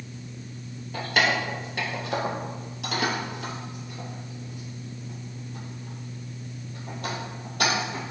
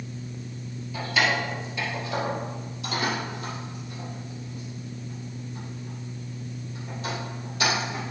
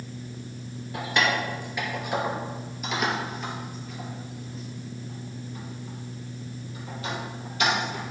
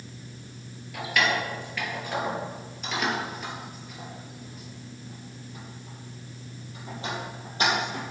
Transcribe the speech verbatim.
(no speech)